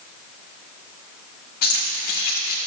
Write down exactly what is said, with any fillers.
(no speech)